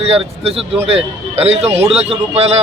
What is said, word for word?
గారి చిత్తశుద్ధి ఉంటే కనీసం మూడు లక్షల రూపాయల